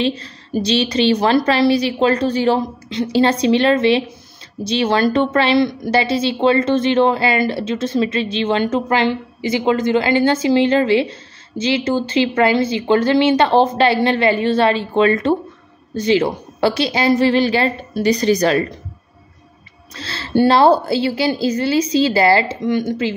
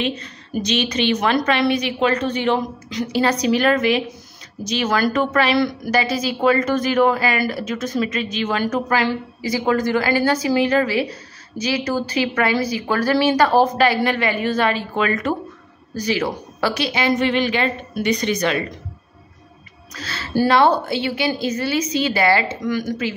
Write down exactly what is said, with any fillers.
G three one prime is equal to zero. In a similar way, G one two prime that is equal to zero, and due to symmetry G one two prime is equal to zero, and in a similar way G two three prime is equal to zero, mean the off diagonal values are equal to zero. Okay, and we will get this result. Now you can easily see that um, previous